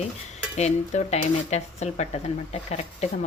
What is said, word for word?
ఎంతో టైం అయితే అస్సలు పట్టదనమాట. కరెక్ట్గా